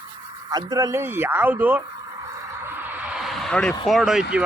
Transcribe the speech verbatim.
ಅದರಲ್ಲಿ ಯಾವುದು ನೋಡಿ ಫೋರ್ಡ್ ಹೋಯ್ತು.